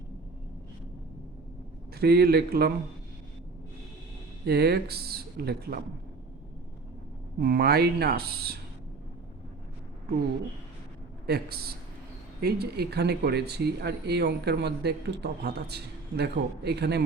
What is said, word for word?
Three লিখলাম, x লিখলাম, minus two x, এই যে এখানে করেছি আর এই অঙ্কের মধ্যে একটু তফাৎ আছে। দেখো এখানে